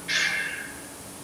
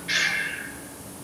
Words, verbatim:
(no speech)